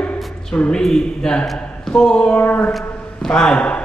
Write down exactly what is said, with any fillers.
to read the four, five.